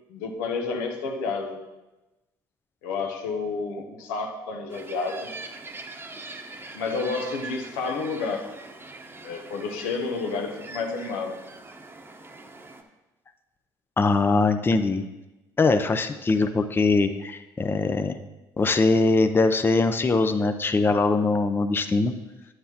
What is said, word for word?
do planejamento da viagem. Eu acho um saco planejar viagem, mas eu gosto de estar no lugar. Quando eu chego no lugar, eu fico mais animado. Ah, entendi. É, faz sentido, porque é, você deve ser ansioso, né? De chegar logo no, no destino.